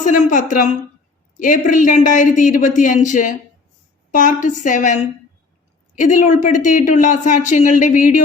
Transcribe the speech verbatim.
ശാസനം പത്രം ഏപ്രിൽ രണ്ടായിരത്തി ഇരുപത്തി അഞ്ച് പാർട്ട് സെവൻ. ഇതിൽ ഉൾപ്പെടുത്തിയിട്ടുള്ള സാക്ഷ്യങ്ങളുടെ വീഡിയോ